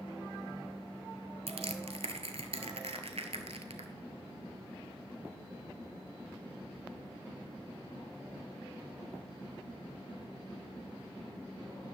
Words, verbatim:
(no speech)